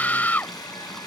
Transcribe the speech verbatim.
(no speech)